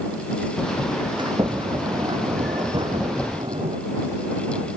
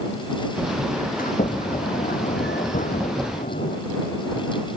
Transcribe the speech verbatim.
(no speech)